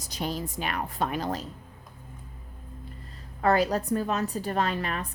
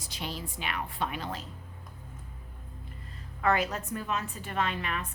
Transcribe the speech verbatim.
chains now, finally. All right, let's move on to Divine Masculine.